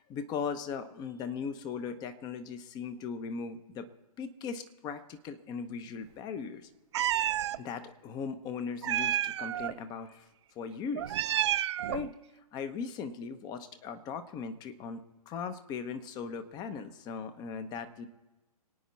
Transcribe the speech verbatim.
because uh, mm, the new solar technologies seem to remove the biggest practical and visual barriers that homeowners used to complain about for years. Right? I recently watched a documentary on transparent solar panels uh, uh, that